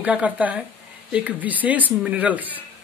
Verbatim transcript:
क्या करता है, एक विशेष मिनरल्स